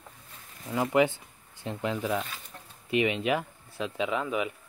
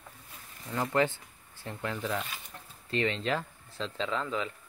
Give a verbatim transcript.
Bueno, pues se encuentra Steven ya, está aterrando él.